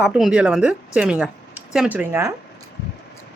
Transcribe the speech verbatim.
சாப்பிட்டு உண்டியலை வந்து சேமிங்க சேமிச்சு வைங்க.